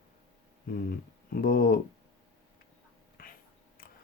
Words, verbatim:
음, 뭐